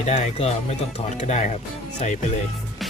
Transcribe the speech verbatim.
ได้ก็ไม่ต้องถอดก็ได้ครับใส่ไปเลย